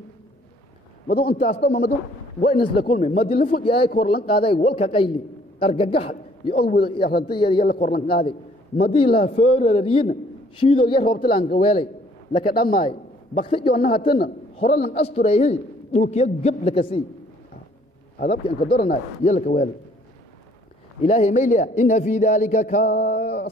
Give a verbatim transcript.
مدو أنت أصلا ما مدو وينس لكل من ما دلفوا يا كورلان قاضي والك قايلي أرجع يقول يا رنتي يلا كورلان قاضي ما دي لا فوررين شيدو يهرب تلان قوالي لكن أماي بقتي جوانا هاتنا حرلان أستريه دولكيا جب لكسي هذا بكي أنك دورنا يلا كوالي إلهي ميليا إن في ذلك كاس